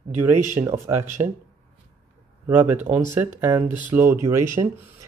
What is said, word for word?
duration of action, rapid onset and slow duration.